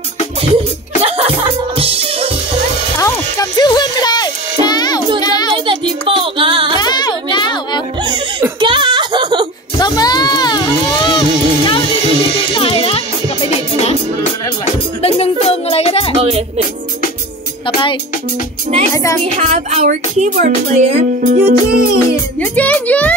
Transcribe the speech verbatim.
เอ้าจำชื่อเพื่อนไม่ได้ก้าวหนูจำได้แต่ที่ปกอ่ะก้าวก้าวก้าวตบมือก้าวดีดีดีดีหน่อยนะกลับไปดิดนะตึงตึงตึงอะไรก็ได้โอเค next ต่อไป next we have our keyboard player Eugene Eugene